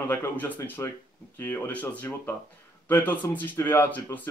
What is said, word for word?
takhle úžasný člověk ti odešel z života. To je to, co musíš ty vyjádřit. Prostě